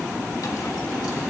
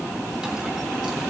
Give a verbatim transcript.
(no speech)